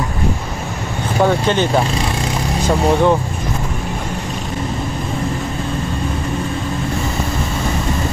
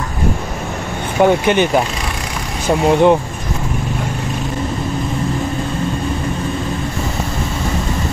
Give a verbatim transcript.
خپل کلی ته سمودو